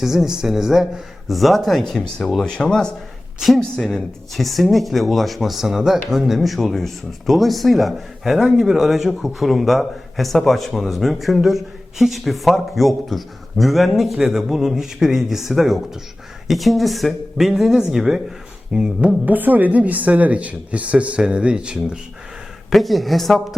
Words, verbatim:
Sizin hissenize zaten kimse ulaşamaz. Kimsenin kesinlikle ulaşmasına da önlemiş oluyorsunuz. Dolayısıyla herhangi bir aracı kurumda hesap açmanız mümkündür. Hiçbir fark yoktur. Güvenlikle de bunun hiçbir ilgisi de yoktur. İkincisi, bildiğiniz gibi bu, bu söylediğim hisseler için, hisse senedi içindir. Peki hesapta